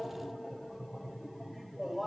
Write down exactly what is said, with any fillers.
(no speech)